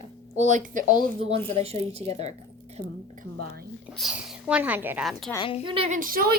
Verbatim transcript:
Well, like, the, all of the ones that I show you together are com- combined. one hundred out of ten. You're not even showing